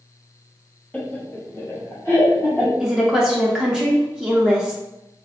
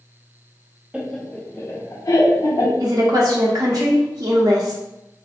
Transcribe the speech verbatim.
Is it a question of country? He enlists.